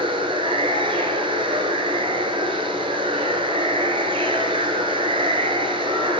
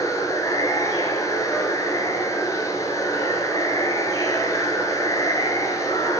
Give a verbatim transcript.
(no speech)